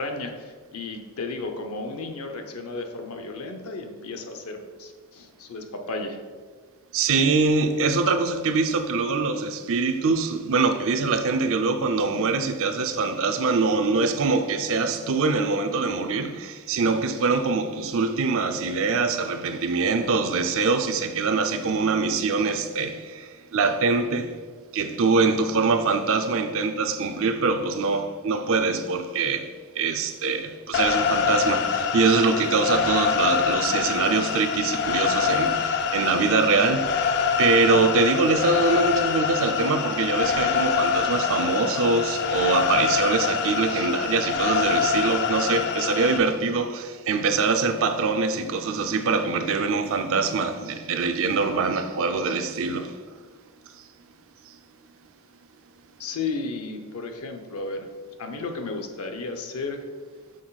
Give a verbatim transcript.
y te digo, como un niño reacciona de forma violenta y empieza a hacer pues, su despapalle. Sí, es otra cosa que he visto, que luego los espíritus, bueno, que dice la gente que luego cuando mueres y te haces fantasma, no, no es como que seas tú en el momento de morir, sino que fueron como tus últimas ideas, arrepentimientos, deseos, y se quedan así como una misión este, latente, que tú en tu forma fantasma intentas cumplir, pero pues no, no puedes porque este, pues eres un fantasma, y eso es lo que causa todos los escenarios triquis y curiosos en en la vida real. Pero te digo, le he estado dando muchas vueltas al tema porque ya ves que hay como fantasmas famosos o apariciones aquí legendarias y cosas del estilo. No sé, me estaría divertido empezar a hacer patrones y cosas así para convertirme en un fantasma de, de leyenda urbana o algo del estilo. Sí, por ejemplo, a ver, a mí lo que me gustaría hacer